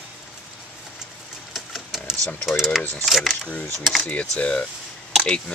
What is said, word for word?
And some Toyotas, instead of screws, we see it's a eight